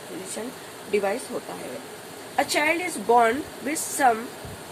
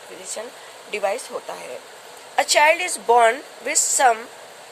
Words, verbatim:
Device होता है। A child is born with some